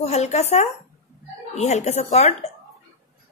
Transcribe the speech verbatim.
तो हल्का सा ये हल्का सा कॉर्ड